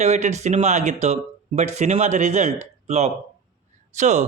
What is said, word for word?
ಎಕ್ಸ್ಪೆಕ್ಟೇಟೆಡ್ cinema ಆಗಿತ್ತು, but ಸಿನಿಮಾದ result flap. So